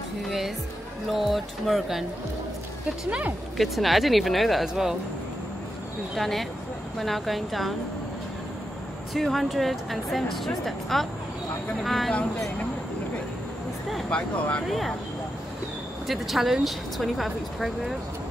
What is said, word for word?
Who is Lord Morgan. Good to know. Good to know. I didn't even know that as well. We've done it. We're now going down two hundred seventy-two steps up, and it's there. So yeah. Did the challenge, twenty-five weeks pregnant.